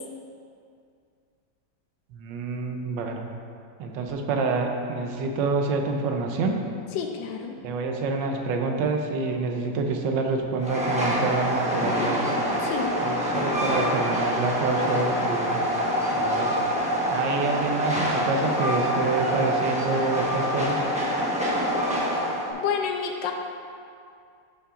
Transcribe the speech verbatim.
Mm, bueno, entonces para necesito cierta información. Sí, claro. Le voy a hacer unas preguntas y necesito que usted las responda con toda naturalidad. Sí. No solo para determinar la causa del crimen. ¿Hay alguien más en su casa que esté padeciendo esta enfermedad? Bueno, en mi ca-